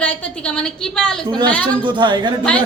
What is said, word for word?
দায়িত্ব থেকে মানে কি পাওয়া লইছেন ভাই? কোথায় এখানে